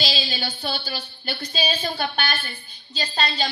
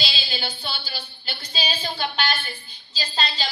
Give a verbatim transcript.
Esperen de nosotros lo que ustedes son capaces. Ya están llamados.